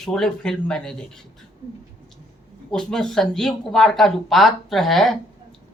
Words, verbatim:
Sholay film मैंने देखी थी, उसमें संजीव कुमार का जो पात्र है